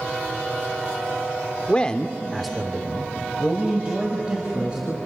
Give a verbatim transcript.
When, asked Brother Brigham, will we enjoy the death throes